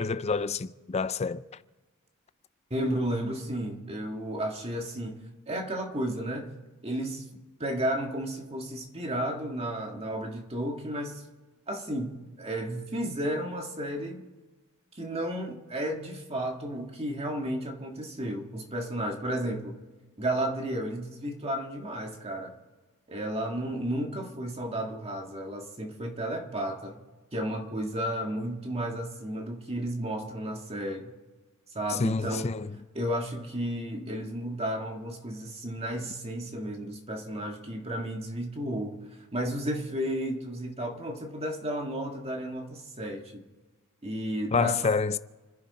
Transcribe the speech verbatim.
episódios assim da série. Lembro, lembro sim. Eu achei assim, é aquela coisa, né? Eles pegaram como se fosse inspirado na, na obra de Tolkien, mas assim, é, fizeram uma série que não é de fato o que realmente aconteceu com os personagens. Por exemplo, Galadriel, eles desvirtuaram demais, cara. Ela nu- nunca foi soldado rasa, ela sempre foi telepata, que é uma coisa muito mais acima do que eles mostram na série, sabe? Sim, Então, sim. eu acho que eles mudaram algumas coisas assim na essência mesmo dos personagens que pra mim desvirtuou. Mas os efeitos e tal, pronto, se eu pudesse dar uma nota, eu daria nota sete. E Para as da séries.